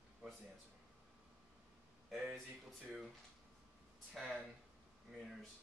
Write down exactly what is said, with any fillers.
What's the answer? A is equal to ten meters